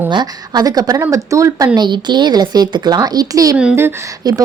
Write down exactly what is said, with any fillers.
அதுக்கப்புறம் நம்ம தூள் பண்ண இட்லியே இதில் சேர்த்துக்கலாம். இட்லி வந்து இப்போ